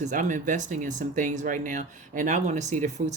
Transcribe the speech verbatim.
I'm investing in some things right now, and I want to see the fruits